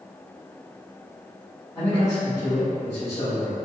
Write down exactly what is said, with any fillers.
Hai mai caso sentito queste storie?